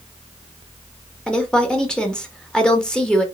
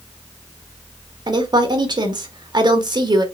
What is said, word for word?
And if by any chance I don't see you